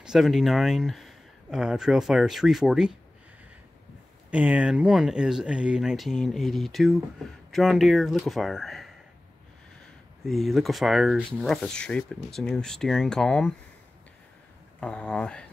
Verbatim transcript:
seventy-nine uh, Trailfire three forty. And one is a nineteen eighty-two John Deere Liquefier. The Liquefier is in the roughest shape. It needs a new steering column. Uh,